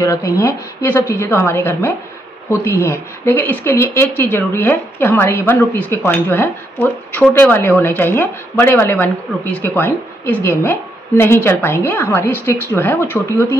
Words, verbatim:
ज़रूरत नहीं है, ये सब चीज़ें तो हमारे घर में होती ही हैं। लेकिन इसके लिए एक चीज़ ज़रूरी है कि हमारे ये वन रुपीज़ के कॉइन जो हैं वो छोटे वाले होने चाहिए। बड़े वाले वन रुपीज़ के कॉइन इस गेम में नहीं चल पाएंगे। हमारी स्टिक्स जो है वो छोटी होती हैं।